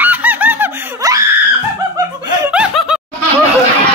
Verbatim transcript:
(no speech)